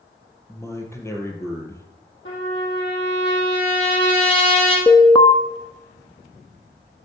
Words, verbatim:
My canary bird.